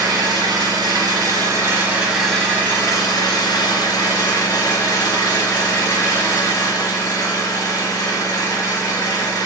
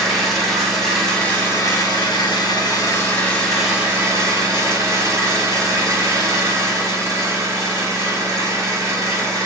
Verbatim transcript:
(no speech)